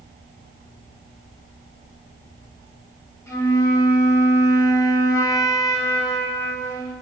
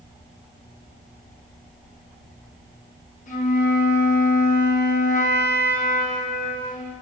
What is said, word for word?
(no speech)